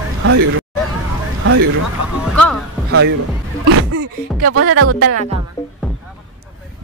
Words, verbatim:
Hayır. Hayır. ¿Cómo? Hayır. ¿Qué pose te gusta en la cama?